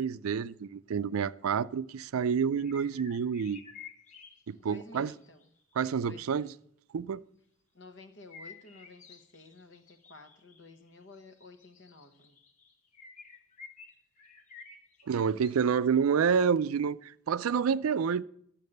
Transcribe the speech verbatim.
desde Nintendo sessenta e quatro, que saiu em dois mil e, e pouco. dois mil, Quais, então. quais são as opções? dois mil. Desculpa. noventa e oito, noventa e seis, noventa e quatro, dois mil ou oitenta e nove? Não, oitenta e nove não é, os de no... Pode ser noventa e oito.